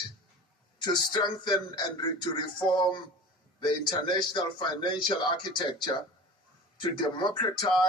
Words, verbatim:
to strengthen and re to reform the international financial architecture, to democratize